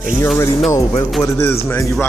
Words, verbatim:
And you already know what it is, man. You rock